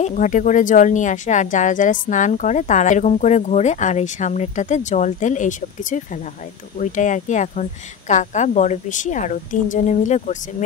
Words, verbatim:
ঘটে করে জল নিয়ে আসে, আর যারা যারা স্নান করে তারা এরকম করে ঘোরে, আর এই সামনেরটাতে জল তেল এইসব কিছুই ফেলা হয়। তো ওইটাই আর কি এখন কাকা, বড় পিসি আরও তিনজনে মিলে করছে।